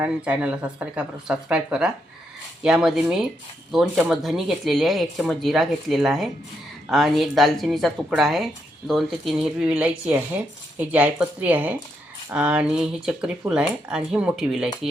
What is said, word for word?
आणि चॅनलला सबस्क्राईब करा सबस्क्राईब करा। यामध्ये मी दोन चमच धनी घेतलेले आहे, एक चमच जिरा घेतलेला आहे आणि एक दालचिनीचा तुकडा आहे, दोन ते तीन हिरवी विलायची आहे, ही जायपत्री आहे आणि ही चक्री फूल आहे आणि ही मोठी विलायची।